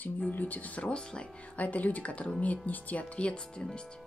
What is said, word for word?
семью люди взрослые, а это люди, которые умеют нести ответственность